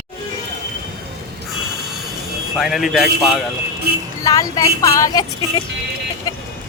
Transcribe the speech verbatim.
Finally bag পাওয়া গেল, লাল bag পাওয়া গেছে।